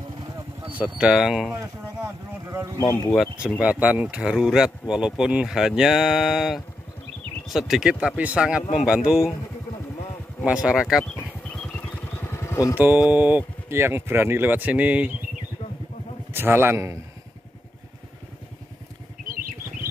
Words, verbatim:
sedang membuat jembatan darurat, walaupun hanya sedikit tapi sangat membantu masyarakat untuk yang berani lewat sini jalan.